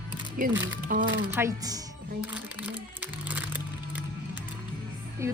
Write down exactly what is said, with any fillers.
얘는 아 다이치. 다이치.